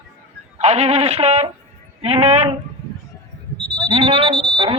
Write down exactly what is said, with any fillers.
Azizul Islam, Emon Emon